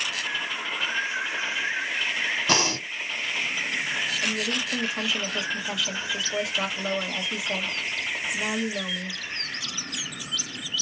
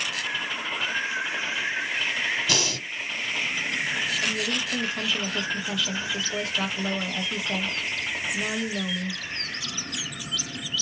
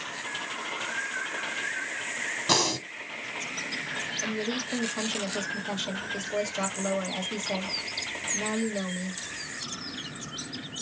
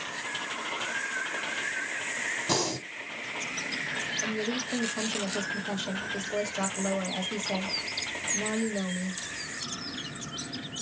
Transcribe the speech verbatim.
And releasing the tension of his confession, his voice dropped lower as he said, "Now you know me."